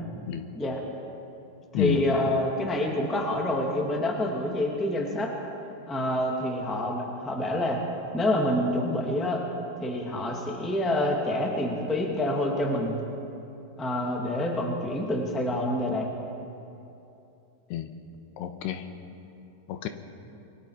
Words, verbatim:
Dạ. Thì, Ừm. ờ, cái này em cũng có hỏi rồi, thì bên đó có gửi cho em cái danh sách, ờ, thì họ b họ bảo là nếu mà mình chuẩn bị á, thì họ sẽ, ơ, trả tiền phí cao hơn cho mình, ờ, để vận chuyển từ Sài Gòn lên Đà Lạt. Ừm, ô kê, ô kê.